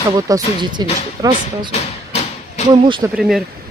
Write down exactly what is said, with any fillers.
кого-то осудить или что-то. Раз сразу. Мой муж, например,